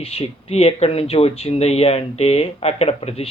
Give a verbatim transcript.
ఈ శక్తి ఎక్కడి నుంచి వచ్చిందయ్యా అంటే అక్కడ ప్రతి